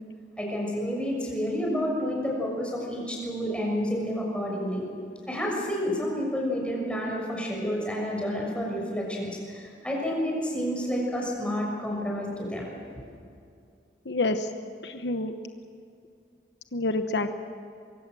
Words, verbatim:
I can say maybe it's really about knowing the purpose of each tool and using them accordingly. I have seen some people maintain planner for schedules and a journal for reflections. I think it seems like a smart compromise to them. Yes, you're exact.